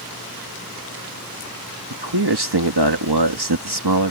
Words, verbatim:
The queerest thing about it was that the smaller